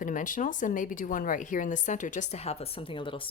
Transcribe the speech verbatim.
dimensionals, and maybe do one right here in the center just to have a, something a little